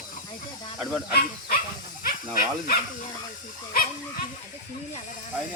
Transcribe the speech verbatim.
advance నా వాళ్ళు